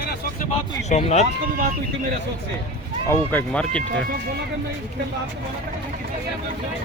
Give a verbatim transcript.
सोमनाथ આવું કંઈક માર્કેટ છે।